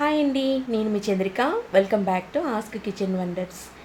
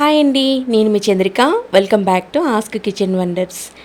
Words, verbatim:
Hi అండి, నేను మీ Chandrika. Welcome back to ask kitchen wonders.